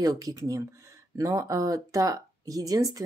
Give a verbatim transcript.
к ним. Но э, та единственная